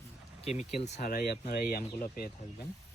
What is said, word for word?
Chemical ছাড়াই আপনারা এই আমগুলো পেয়ে থাকবেন।